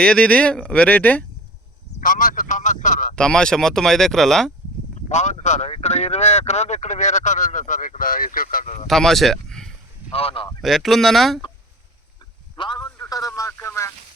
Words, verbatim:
ఏది ఇది వెరైటీ? తమాషా. మొత్తం ఐదు ఎకరాలా? అవును సార్. ఇక్కడ ఇరవై ఎకరాలు, ఇక్కడ వేరే కాడ ఉంది సార్. ఇక్కడ తమాషా. అవును. ఎట్లుందనా? బాగుంది సార్.